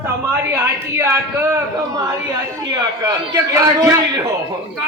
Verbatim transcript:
તમારી હાચી આક મારી હાચી આક